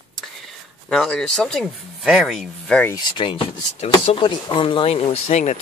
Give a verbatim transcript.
Now, there's something very, very strange with this. There was somebody online who was saying that